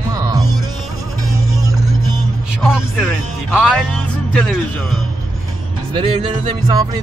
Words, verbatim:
Tamam. Çok sevindim. Ailenizin televizyonu. Bizleri evlerinizde misafir